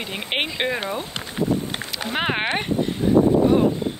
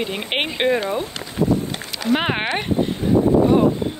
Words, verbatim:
één euro. Maar, oh,